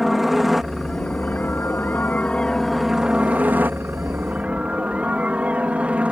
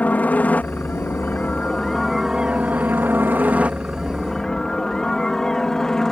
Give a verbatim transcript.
(no speech)